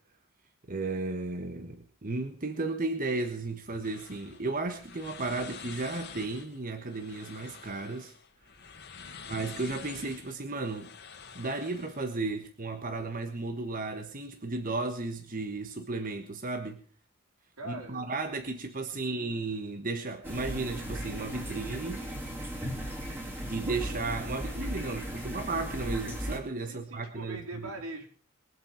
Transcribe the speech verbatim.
É, e tentando ter ideias assim, de fazer assim. Eu acho que tem uma parada que já tem em academias mais caras, mas que eu já pensei, tipo assim, mano, daria pra fazer tipo, uma parada mais modular, assim, tipo de doses de suplemento, sabe? Uma Cara, parada que, tipo assim, deixa. Imagina, tipo assim, uma vitrine e deixar. Uma vitrine não, tipo assim, uma máquina mesmo, sabe? sim, Essas sim, tipo máquinas vender de. varejo.